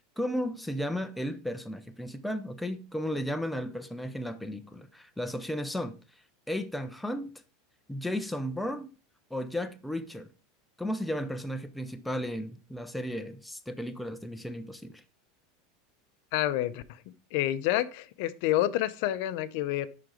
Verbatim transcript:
¿Cómo se llama el personaje principal? ¿Ok? ¿Cómo le llaman al personaje en la película? Las opciones son Ethan Hunt, Jason Bourne o Jack Reacher. ¿Cómo se llama el personaje principal en las series de películas de Misión Imposible? A ver, eh, Jack es de otra saga, nada que ver.